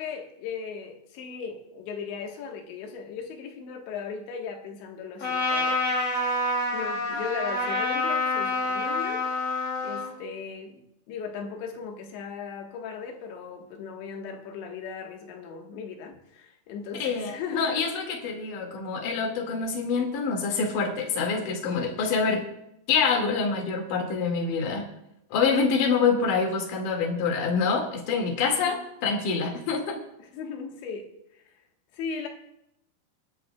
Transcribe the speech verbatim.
Eh, sí, yo diría eso, de que yo soy, yo soy Gryffindor, pero ahorita ya pensándolo así. No, yo la verdad soy Este, digo, tampoco es como que sea cobarde, pero pues no voy a andar por la vida arriesgando mi vida. Entonces, Sí, no, y es lo que te digo, como el autoconocimiento nos hace fuertes, ¿sabes? Que es como de, o sea, a ver, ¿qué hago la mayor parte de mi vida? Obviamente yo no voy por ahí buscando aventuras, ¿no? Estoy en mi casa, tranquila. sí, sí, la